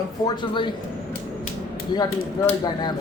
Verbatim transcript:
Unfortunately, you have to be very dynamic.